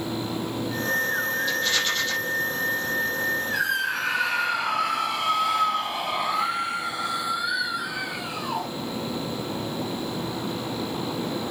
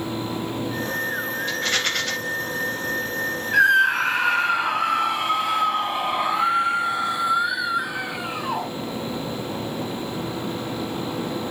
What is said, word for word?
(no speech)